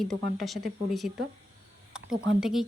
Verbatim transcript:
এই দোকানটার সাথে পরিচিত, তো ওখান থেকেই